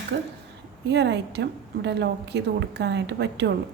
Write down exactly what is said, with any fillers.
നമുക്ക് ഈ ഒരു ഐറ്റം ഇവിടെ ലോക്ക് ചെയ്ത് കൊടുക്കാനായിട്ട് പറ്റുള്ളൂ.